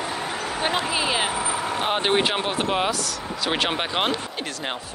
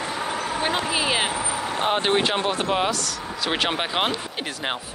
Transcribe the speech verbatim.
We're not here yet. Oh, do we jump off the bus? So we jump back on? It is now